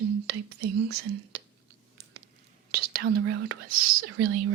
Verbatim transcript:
type things, and just down the road was a really